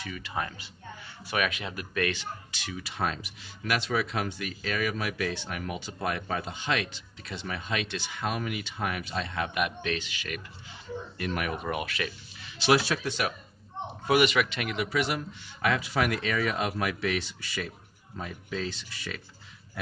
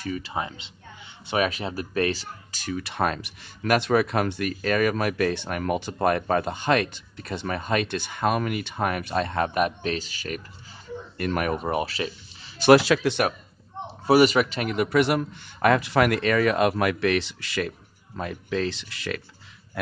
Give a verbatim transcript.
two times. So I actually have the base two times. And that's where it comes the area of my base, and I multiply it by the height, because my height is how many times I have that base shape in my overall shape. So let's check this out. For this rectangular prism, I have to find the area of my base shape. My base shape.